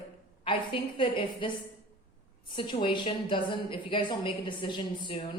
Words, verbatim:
I think that if this situation doesn't, if you guys don't make a decision soon,